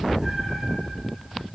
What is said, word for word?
(no speech)